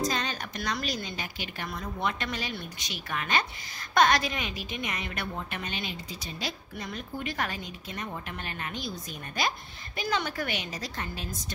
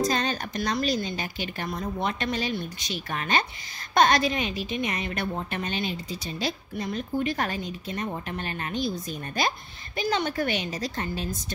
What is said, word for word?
Channel. അപ്പം നമ്മൾ ഇന്ന് ഉണ്ടാക്കിയെടുക്കാൻ പോകുന്നത് വാട്ടർമെലൺ മിൽക്ക് ഷേക്കാണ്. അപ്പോൾ അതിന് വേണ്ടിയിട്ട് ഞാനിവിടെ വാട്ടർമെലൺ എടുത്തിട്ടുണ്ട്. നമ്മൾ കുരു കളഞ്ഞിരിക്കുന്ന വാട്ടർമെലണാണ് യൂസ് ചെയ്യുന്നത്. പിന്നെ നമുക്ക് വേണ്ടത് കണ്ടൻസ്ഡ്